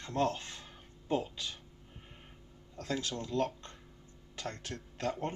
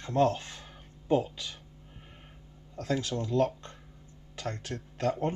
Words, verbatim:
come off, but I think someone's Loctited that one.